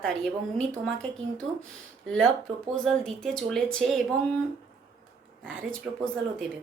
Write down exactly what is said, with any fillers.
তাড়াতাড়ি, এবং উনি তোমাকে কিন্তু লাভ প্রপোজাল দিতে চলেছে এবং ম্যারেজ প্রপোজালও দেবে।